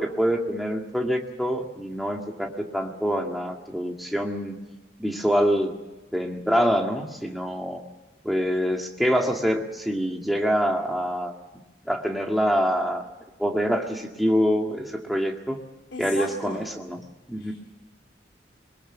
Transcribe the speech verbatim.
que puede tener el proyecto y no enfocarte tanto a la producción visual de entrada, ¿no? Sino, pues, ¿qué vas a hacer si llega a, a tener la poder adquisitivo ese proyecto? ¿Qué harías con Exacto. eso, no? Ujú.